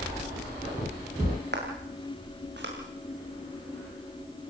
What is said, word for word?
(no speech)